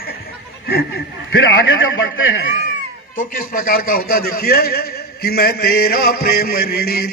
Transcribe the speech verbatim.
फिर आगे जब बढ़ते हैं तो किस प्रकार का होता है देखिए कि मैं तेरा प्रेम ऋणी